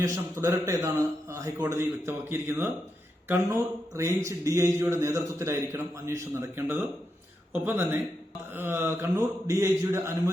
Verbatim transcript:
അന്വേഷണം തുടരട്ടെ എന്നാണ് ഹൈക്കോടതി വ്യക്തമാക്കിയിരിക്കുന്നത്. കണ്ണൂർ റേഞ്ച് ഡി ഐ ജിയുടെ നേതൃത്വത്തിലായിരിക്കണം അന്വേഷണം നടക്കേണ്ടത്. ഒപ്പം തന്നെ കണ്ണൂർ ഡി ഐ ജിയുടെ അനുമതി